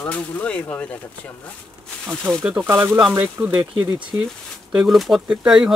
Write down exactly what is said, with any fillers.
কালারগুলো এইভাবে দেখাচ্ছি আমরা। আচ্ছা ওকে, তো কালারগুলো আমরা একটু দেখিয়ে দিচ্ছি। তো এগুলো প্রত্যেকটাই